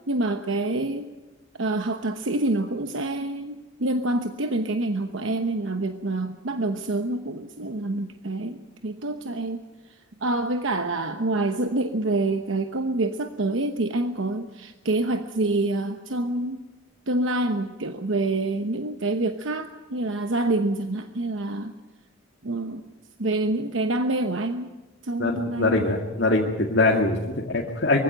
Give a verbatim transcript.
Nhưng mà cái ờ, học thạc sĩ thì nó cũng sẽ liên quan trực tiếp đến cái ngành học của em, nên là việc mà bắt đầu sớm nó cũng sẽ là một cái thế tốt cho em. Ờ, với cả là ngoài dự định về cái công việc sắp tới ấy, thì anh có kế hoạch gì ờ, trong tương lai, một kiểu về những cái việc khác như là gia đình chẳng hạn, hay là ờ, về những cái đam mê của anh trong gia, tương lai? gia đình à? Gia đình thực ra thì anh anh